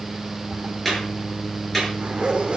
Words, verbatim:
(no speech)